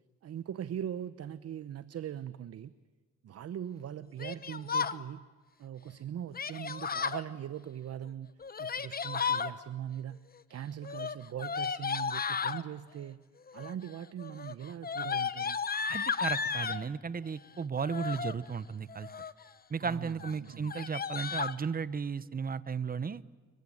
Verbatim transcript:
ఆహ్, ఇంకొక హీరో తనకి నచ్చలేదనుకోండి. వాళ్ళు వాళ్ళ పీఆర్ Leave me టీమ్ తోటి alone! ఆహ్, ఒక సినిమా వచ్చే Leave me ముందు కావాలని ఏదో ఒక వివాదం alone! ఆహ్, Leave me సృష్టించి ఆ alone! సినిమా మీద cancel culture, boycott Leave me cinema అని చెప్పి ట్రెండ్ alone! చేస్తే అలాంటి వాటిని మనం ఎలా చూడాలంటారు? అది కరెక్ట్ కాదండి. ఎందుకంటే ఇది ఎక్కువ బాలీవుడ్‌లో జరుగుతూ ఉంటుంది ఈ కల్చర్. మీకు ఆ! అంతెందుకు మీకు నిజం. సింపుల్ చెప్పాలంటే 'అర్జున్ రెడ్డి' సినిమా టైంలోని